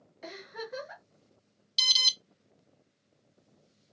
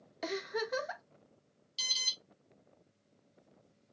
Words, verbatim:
(no speech)